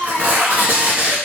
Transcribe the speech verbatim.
(no speech)